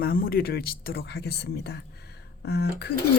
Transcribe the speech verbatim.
마무리를 짓도록 하겠습니다. 아, 크기는